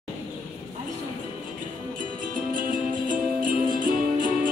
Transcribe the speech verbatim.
(no speech)